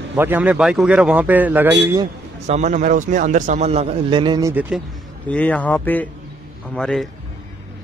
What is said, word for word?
बाकी हमने बाइक वगैरह वहाँ पे लगाई हुई है, सामान हमारा उसमें, अंदर सामान लेने नहीं देते। तो ये यहाँ पे हमारे